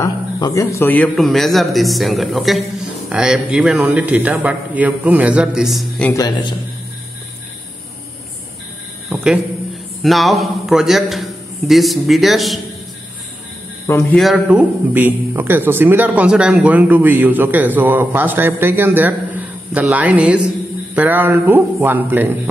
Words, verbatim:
Okay, so you have to measure this angle. Okay, I have given only theta, but you have to measure this inclination. Okay, now project this B dash from here to B. Okay, so similar concept I am going to be used. Okay, so first I have taken that the line is parallel to one plane.